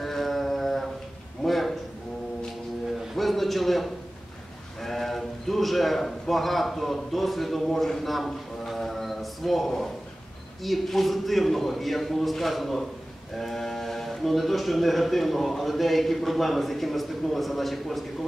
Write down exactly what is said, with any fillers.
Ми визначили, дуже багато досвіду можуть нам свого і позитивного, і, як було сказано, ну не то, що негативного, але деякі проблеми, з якими стикнулися наші польські колеги.